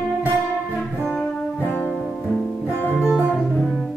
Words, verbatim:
(no speech)